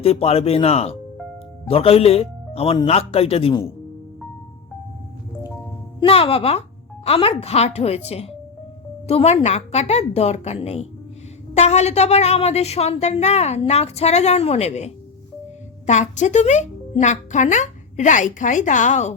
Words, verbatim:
দেখতে পারবে না, দরকার হইলে আমার নাক কাইটা দিমু। না বাবা, আমার ঘাট হয়েছে, তোমার নাক কাটার দরকার নেই। তাহলে তো আবার আমাদের সন্তানরা নাক ছাড়া জন্ম নেবে। তার চেয়ে তুমি নাকখানা রাইখাই দাও।